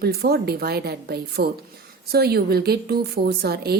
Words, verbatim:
four divided by four. So you will get two fours are eight.